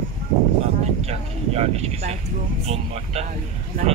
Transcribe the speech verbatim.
Antik kent yerleşkesi bulunmakta.